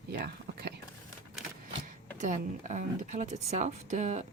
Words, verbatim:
yeah, okay. Then um, the palette itself, the